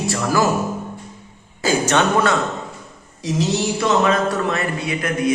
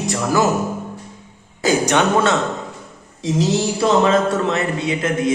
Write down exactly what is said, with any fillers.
জানো? জানবো না, ইনি তো আমার আর তোর মায়ের বিয়েটা দিয়ে